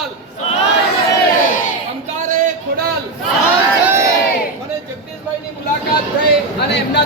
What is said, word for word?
અમકારે ખોડાલ મને જગદીશભાઈની મુલાકાત થઈ અને એમના